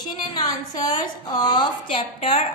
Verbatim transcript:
Question and answers of chapter